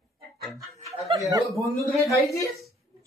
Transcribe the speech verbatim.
বন্ধু তুমি খাইছিস?